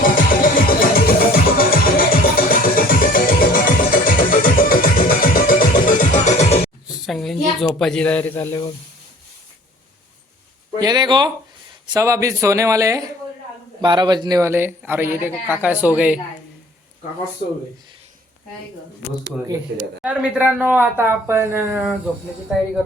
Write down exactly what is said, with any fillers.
संगलींची झोपाची तयारी चालली बघ. ये देखो सब अभी सोने वाले हैं, बारह बजने वाले. और ये देखो काका सो गए. काका सो गए. तर मित्रांनो आता आपण झोपण्याची तयारी करतो.